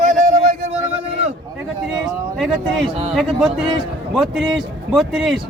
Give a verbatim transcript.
একত্রিশ একত্রিশ এক বত্রিশ বত্রিশ বত্রিশ